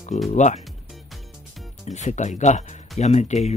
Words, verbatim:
は世界がやめている